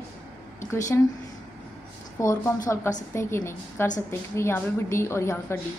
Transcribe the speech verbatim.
equation four को हम solve कर सकते हैं कि नहीं कर सकते हैं, क्योंकि यहाँ पे भी डी और यहाँ का डी